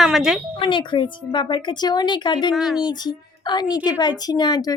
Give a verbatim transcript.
আমাদের অনেক হয়েছে, বাবার কাছে অনেক আদর নিয়ে নিয়েছি, আর নিতে পারছি না আদর।